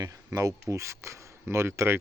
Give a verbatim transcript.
на впуск ноль тридцять.